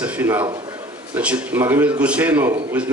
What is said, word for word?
Финал. Значит, Магомед Гусейнов